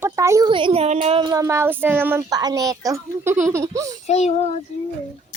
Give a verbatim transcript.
pa tayo eh. Na, na mamaus na naman paa neto. Say what you